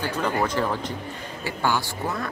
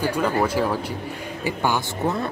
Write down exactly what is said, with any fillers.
giù la voce oggi è Pasqua